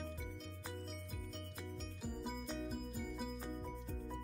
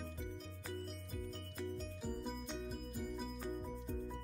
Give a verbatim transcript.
(no speech)